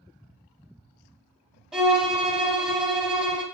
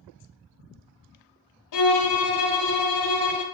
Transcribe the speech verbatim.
(no speech)